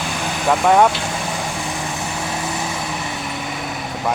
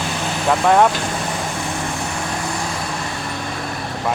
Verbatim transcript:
จัดไปครับ